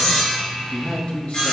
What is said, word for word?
You had to stop.